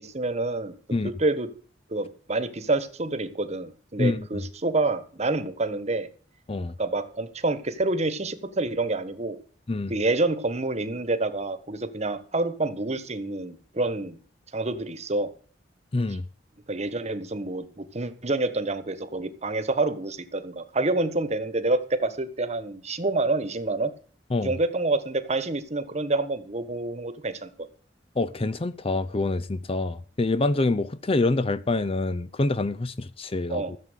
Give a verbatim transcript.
있으면은 그 음. 교토에도 그 많이 비싼 숙소들이 있거든. 근데 음. 그 숙소가 나는 못 갔는데 어. 그러니까 막 엄청 이렇게 새로 지은 신식 호텔 이런 게 아니고 음. 그 예전 건물 있는 데다가 거기서 그냥 하룻밤 묵을 수 있는 그런 장소들이 있어. 음. 그러니까 예전에 무슨 뭐, 뭐 궁전이었던 장소에서 거기 방에서 하루 묵을 수 있다든가. 가격은 좀 되는데 내가 그때 갔을 때 한 십오만 원, 이십만 원 어. 이 정도 했던 것 같은데 관심 있으면 그런 데 한번 묵어보는 것도 괜찮을 것 같아. 어, 괜찮다. 그거는 진짜. 일반적인 뭐 호텔 이런 데 갈 바에는 그런 데 가는 게 훨씬 좋지, 나도. 어.